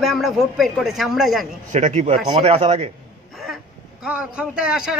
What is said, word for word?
আমরা vote paid করেছি, আমরা জানি। সেটা কি ক্ষমতায় আসার আগে? ক্ষমতায় আসার